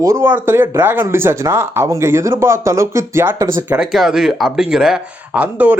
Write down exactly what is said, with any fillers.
ஒரு வாரத்திலேயே dragon release ஆச்சுன்னா அவங்க எதிர்பார்த்த அளவுக்கு தியேட்டர்ஸ் கிடைக்காது அப்படிங்கிற அந்த ஒரு